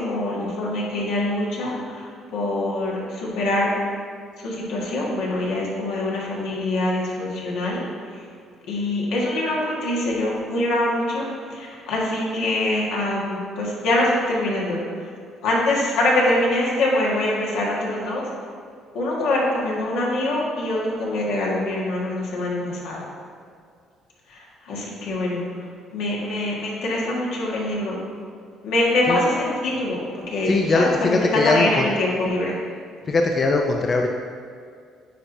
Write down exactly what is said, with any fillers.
o la forma en que ella lucha por superar su situación. Bueno, ella es como de una familia disfuncional y es un libro muy triste, yo he llorado mucho, así que am, pues ya lo estoy terminando. Antes, ahora que termine este, voy, voy a empezar otros dos. Uno que me recomendó un amigo y otro que me regaló mi hermano la semana pasada. Así que bueno, me, me, me interesa mucho el libro. Me, me pasa Sí, ese título, sí, porque ya, sabes que me fíjate que encanta ya lo leer en el encon- tiempo libre. fíjate que ya lo encontré ahorita.